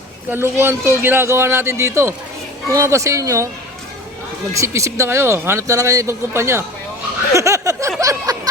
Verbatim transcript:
Kalukuhan to ginagawa natin dito. Kung nga ba sa inyo, magsip-isip na kayo. Hanap na lang kayo ng ibang kumpanya.